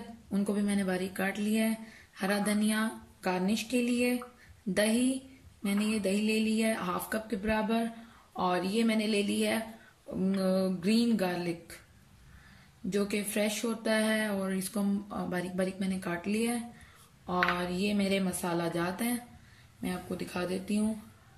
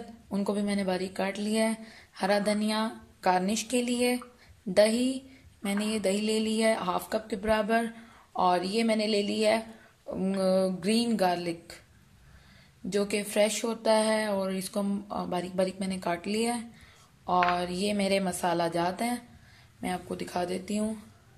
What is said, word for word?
उनको भी मैंने बारीक काट लिया है। हरा धनिया गार्निश के लिए, दही मैंने ये दही ले लिया है हाफ कप के बराबर, और ये मैंने ले लिया है ग्रीन गार्लिक जो कि फ्रेश होता है, और इसको बारीक बारीक मैंने काट लिया है। और ये मेरे मसाला जात हैं, मैं आपको दिखा देती हूँ।